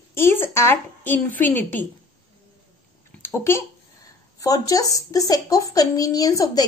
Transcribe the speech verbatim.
is at infinity. Okay. For just the sake of convenience of the